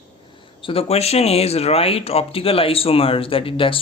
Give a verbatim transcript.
So the question is, write optical isomers, that is